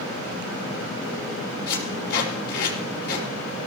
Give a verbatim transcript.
(no speech)